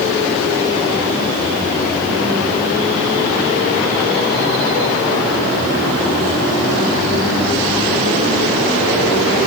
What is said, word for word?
(no speech)